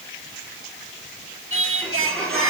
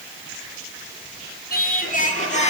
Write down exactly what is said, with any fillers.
(no speech)